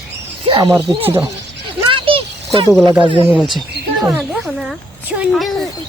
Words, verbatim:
আমার পিচ্ছিটা কতগুলা গাছ ভেঙে ফেলছে।